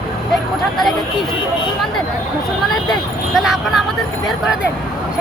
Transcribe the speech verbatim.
এই কোঠার তারিখে কি শুধু মুসলমানদের মুসলমানের দেশ? তাহলে আপনারা আমাদেরকে বের করে দেন।